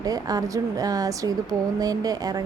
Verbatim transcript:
അർജുൻ ശ്രീതു പോകുന്നതിൻ്റെ ഇറങ്ങി